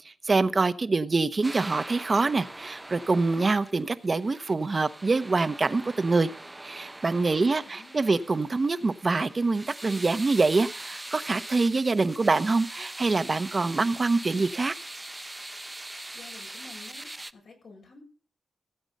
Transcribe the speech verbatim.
xem coi cái điều gì khiến cho họ thấy khó nè, rồi cùng nhau tìm cách giải quyết phù hợp với hoàn cảnh của từng người. Bạn nghĩ á, cái việc cùng thống nhất một vài cái nguyên tắc đơn giản như vậy á, có khả thi với gia đình của bạn không? Hay là bạn còn băn khoăn chuyện gì khác? Gia đình của mình á, là phải cùng thống